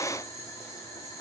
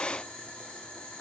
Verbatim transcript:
(no speech)